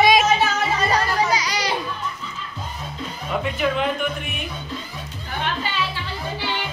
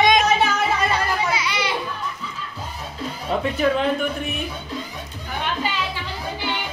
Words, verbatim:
Oh, picture, one, two, three.